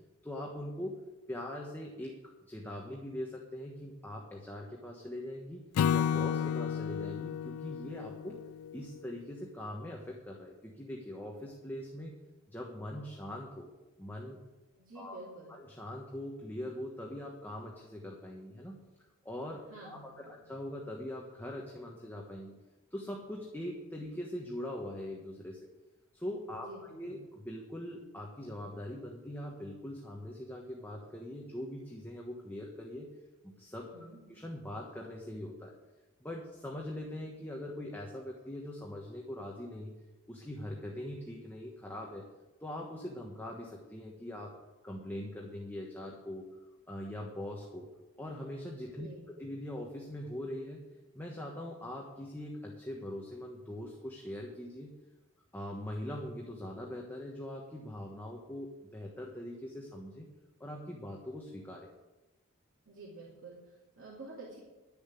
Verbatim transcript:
तो आप उनको प्यार से एक चेतावनी भी दे सकते हैं कि आप एचआर के पास चले जाएँगी या बॉस के पास चले जाएँगी, क्योंकि ये आपको इस तरीके से काम में अफ़ेक्ट कर रहा है। क्योंकि देखिए ऑफ़िस प्लेस में जब मन शांत हो, मन अ, जी, बिल्कुल। मन शांत हो, क्लियर हो, तभी आप काम अच्छे से कर पाएँगी, है ना? और काम हाँ, अगर अच्छा होगा तभी आप घर अच्छे मन से जा पाएँगी। तो सब कुछ एक तरीके से जुड़ा हुआ है एक-दूसरे से। सो जी, आपका ये बिल्कुल आपकी जवाबदारी बनती है, आप बिल्कुल सामने से जाके बात करिए, जो भी चीज़ें हैं वो क्लियर करिए। सब हुँ, सॉल्यूशन बात करने से ही होता है। बट समझ लेते हैं कि अगर कोई ऐसा व्यक्ति है जो समझने को राज़ी नहीं, उसकी हरकतें ही ठीक नहीं, खराब है, तो आप उसे धमका भी सकती हैं कि आप कंप्लेन कर देंगी एचआर को अ, या बॉस को। और हमेशा जितनी जी, गतिविधियाँ ऑफ़िस में हो रही है, मैं चाहता हूँ आप किसी एक अच्छे भरोसेमंद दोस्त को शेयर कीजिए। अ, महिला होगी तो ज़्यादा बेहतर है, जो आपकी भावनाओं को बेहतर तरीके से समझे और आपकी बातों को स्वीकारे। जी, बिल्कुल। अ, बहुत अच्छी